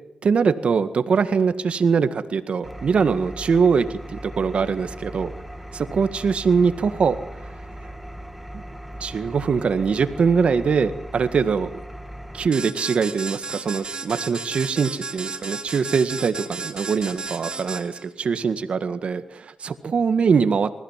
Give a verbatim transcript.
ってなるとどこら辺が中心になるかっていうと、ミラノの中央駅っていうところがあるんですけど、そこを中心に徒歩じゅうごふんからにじゅっぷんぐらいである程度旧歴史街といいますか、その町の中心地っていうんですかね、中世時代とかの名残なのかは分からないですけど中心地があるので、そこをメインに回っ